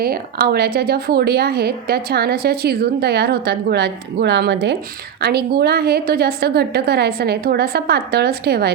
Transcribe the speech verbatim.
आवळ्याच्या ज्या फोडी आहेत त्या छान अशा शिजून तयार होतात गुळा गुळामध्ये. आणि गुळ आहे तो जास्त घट्ट करायचा नाही, थोडासा पातळच ठेवायचा.